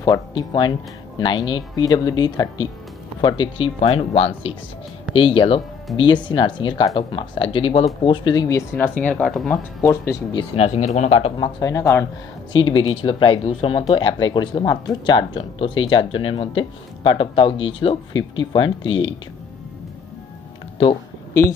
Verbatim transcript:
forty point nine eight, P W D thirty forty-three point one six। এই গেল BSc nursing এর cut off marks. আর যদি বলো post basic BSc nursing এর cut off marks, post basic BSc nursing এর কোনো cut off marks হয় না, কারণ সিট বেরিয়েছিল প্রায় দুশোর মতো, অ্যাপ্লাই করেছিল মাত্র চারজন। তো সেই চারজনের মধ্যে কাট অফ তাও গিয়েছিল ফিফটি পয়েন্ট থ্রি এইট। তো এই